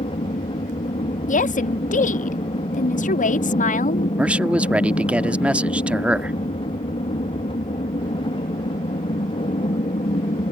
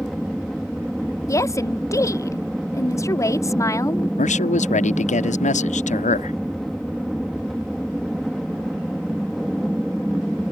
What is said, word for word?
Yes, indeed. And Mister Wade smiled. Mercer was ready to get his message to her.